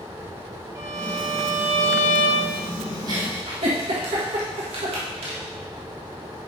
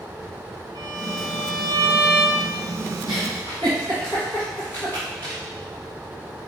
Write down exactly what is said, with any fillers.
(no speech)